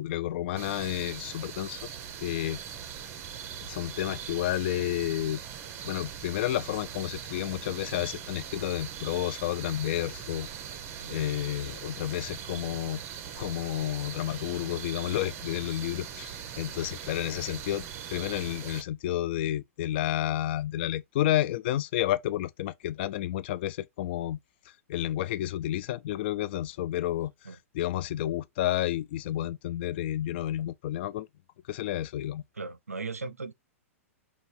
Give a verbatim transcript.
greco-romana es súper denso. Eh, son temas que igual, eh, bueno, primero la forma en cómo se escriben muchas veces, a veces están escritos en prosa, otras en verso, eh, otras veces como, como dramaturgos, digamos, lo escriben los libros. Entonces, claro, en ese sentido, primero en el, en el sentido de, de la, de la lectura es denso y aparte por los temas que tratan y muchas veces como el lenguaje que se utiliza, yo creo que es denso, pero digamos, si te gusta y, y se puede entender, eh, yo no veo ningún problema con, con que se lea eso, digamos. Claro, no, yo siento